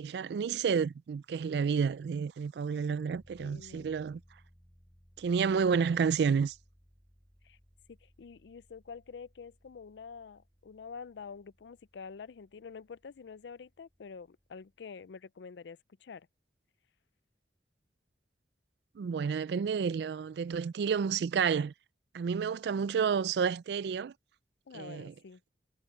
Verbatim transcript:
Ya ni sé qué es la vida de, de Paulo Londra, pero sí No. lo tenía muy buenas canciones. Sí, ¿y, y usted cuál cree que es como una, una banda o un grupo musical argentino? No importa si no es de ahorita, pero algo que me recomendaría escuchar. Bueno, depende de lo, de tu estilo musical. A mí me gusta mucho Soda Stereo. Ah, bueno, eh, sí.